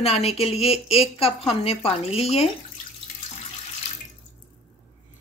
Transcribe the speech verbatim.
बनाने के लिए एक कप हमने पानी लिए।